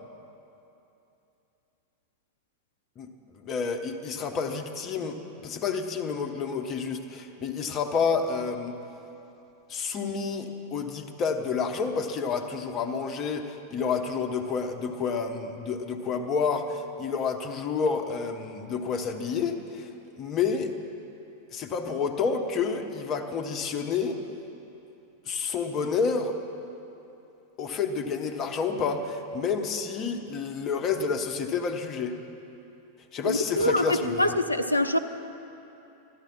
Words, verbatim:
Euh, il, il sera pas victime, c'est pas victime le mot, le mot qui est juste, mais il sera pas euh, soumis au diktat de l'argent parce qu'il aura toujours à manger, il aura toujours de quoi, de quoi, de, de quoi boire, il aura toujours euh, de quoi s'habiller, mais c'est pas pour autant qu'il va conditionner son bonheur au fait de gagner de l'argent ou pas, même si le reste de la société va le juger. Je sais pas si c'est très Non, en clair fait, ce que je je veux pense dire. que c'est c'est un choix.